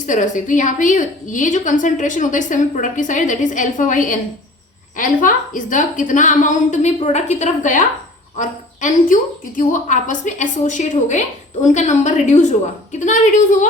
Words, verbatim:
इस तरह से। तो यहाँ पे ये ये जो कंसंट्रेशन होता है इस समय प्रोडक्ट की side, that is alpha by N. Alpha is the कितना अमाउंट में प्रोडक्ट की तरफ गया, और एन क्यू क्योंकि वो आपस में एसोसिएट हो गए तो उनका नंबर रिड्यूस होगा। कितना रिड्यूस होगा?